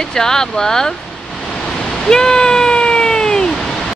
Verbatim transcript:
Good job, love. Yay!